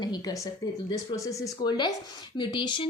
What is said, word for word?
नहीं कर सकते। तो this process is called as mutation